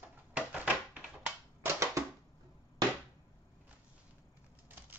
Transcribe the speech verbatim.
(no speech)